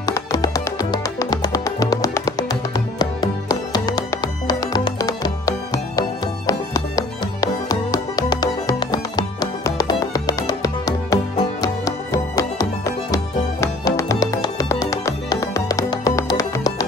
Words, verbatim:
(no speech)